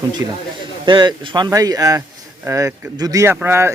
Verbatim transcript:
শুনছিলাম। তো শোন ভাই, যদি আপনারা